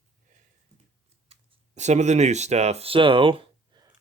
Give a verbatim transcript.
some of the new stuff. So